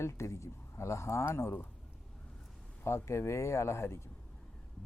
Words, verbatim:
Belt இருக்கும், அழகான ஒரு பார்க்கவே அழகாக இருக்கும்.